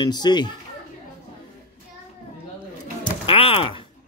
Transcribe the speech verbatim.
And see. Ah!